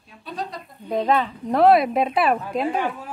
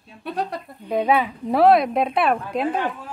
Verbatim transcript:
¿Verdad? No, es verdad, usted anduvo.